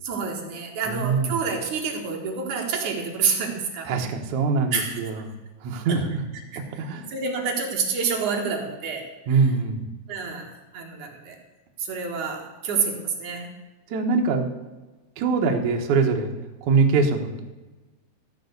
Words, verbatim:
そうですね。で、あの、兄弟聞いてるとこう横からちゃちゃ入れてくるじゃないですか。確かにそうなんですよ。それでまたちょっとシチュエーションが悪くなるんで、うんうん。うん、あの、なので、それは気をつけてますね。じゃあ何か兄弟でそれぞれコミュニケーションの